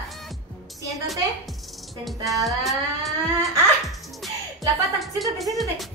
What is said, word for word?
Siéntate. Sentada. ¡Ah! La pata. Siéntate, siéntate.